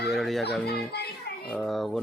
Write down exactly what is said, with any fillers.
वेरड या गावी वन